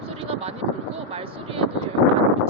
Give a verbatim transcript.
소리가 많이 불고 말소리에도 여유가